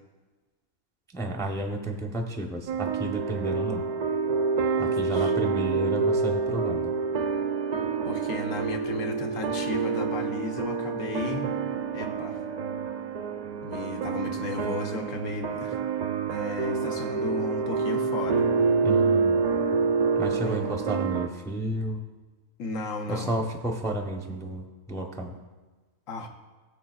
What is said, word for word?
É, aí ainda tem tentativas. Aqui, dependendo, não. Aqui já na primeira você é reprovado. Porque na minha primeira tentativa da baliza eu acabei... Epa! E tava muito nervoso, eu acabei é, estacionando um pouquinho fora. Hum. Mas chegou a encostar no meio-fio? Não, não. O pessoal ficou fora mesmo do, do local? Ah,